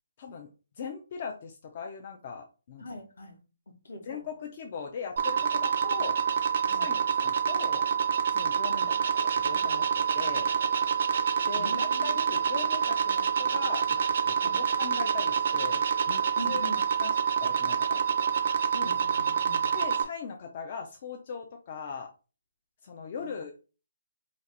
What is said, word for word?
多分全ピラティスとかああいうなんか、なんつうの、はいはい。大きい全と国規模でやってるとこだと、サインさんと、その常連客とかが両方持ってて、で、大体常連客の人が、なんかこう、お坊さんがいたりして、日中に話しかろくな方。で、社員の方が早朝とか、その夜